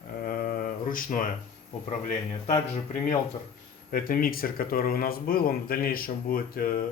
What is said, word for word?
э, ручное управление. Также Примелтор — это миксер, который у нас был, он в дальнейшем будет э,